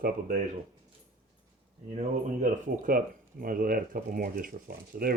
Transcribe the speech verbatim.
cup of basil. And you know what? When you got a full cup, you might as well add a couple more just for fun. So there we go.